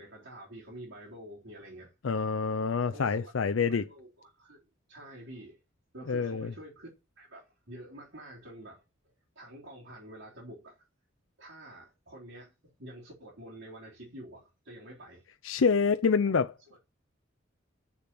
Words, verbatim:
พระเจ้าพี่เขามีไบเบิลมีอะไรเงี้ยอ๋อสายสายเวดิกใช่พี่แล้วคือเขาไปช่วยเพื่อนได้แบบเยอะมากๆจนแบบทั้งกองพันเวลาจะบุกอ่ะถ้าคนเนี้ยยังสวดมนต์ในวันอาทิตย์อยู่อ่ะจะยังไม่ไปเชดนี่มันแบบ